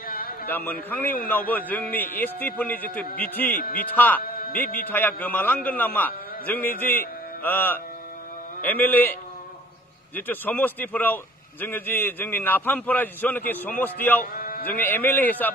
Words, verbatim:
दा मोनखांनायनि उनावबो जोंनि एसटिफोरनि जिथु बिथि बिथा बे बिथाया गोमालांगोन नामा जोंनि जि एमएलए जिथु समष्टिफोराव जोङो जि जोंनि नाफामफोरा जिसेबांनाखि समष्टियाव जोङो एमएलए हिसाबै